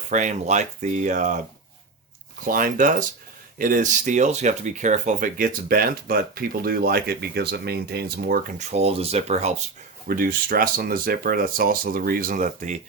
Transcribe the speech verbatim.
frame like the uh, Klein does. It is steel, so you have to be careful if it gets bent, but people do like it because it maintains more control. The zipper helps reduce stress on the zipper. That's also the reason that the